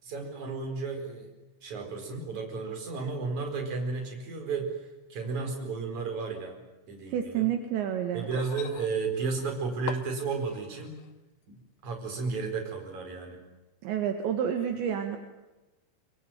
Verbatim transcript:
Sen ana oyuncuya e, şey yaparsın, odaklanırsın ama onlar da kendine çekiyor ve kendine has bir oyunları var ya dediğin gibi. Kesinlikle Ve öyle. biraz da e, piyasada popülaritesi olmadığı için haklısın geride kaldılar yani. Evet, o da üzücü yani.